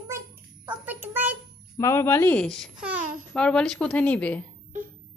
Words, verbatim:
বাবার বালিশ? হ্যাঁ। বাবার বালিশ কোথায় নিবে?